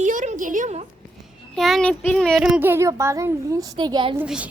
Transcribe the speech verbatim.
Bilmiyorum, geliyor mu? Yani bilmiyorum, geliyor. Bazen linç de geldi bir şey.